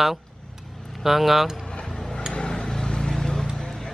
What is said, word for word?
Không? Ngon ngon.